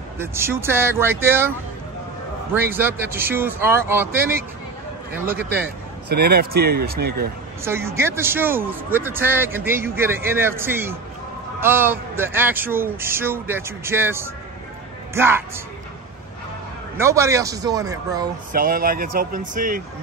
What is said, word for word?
The shoe tag right there brings up that the shoes are authentic. And look at that. So the N F T of your sneaker. So you get the shoes with the tag, and then you get an N F T of the actual shoe that you just got. Nobody else is doing it, bro. Sell it like it's open sea.